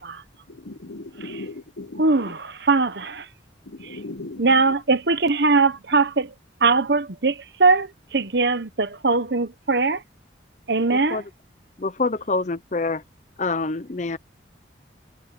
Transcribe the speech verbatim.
Father. Ooh, Father. Now, if we could have Prophet Albert Dixon to give the closing prayer. Amen. Before the, before the closing prayer, um, man,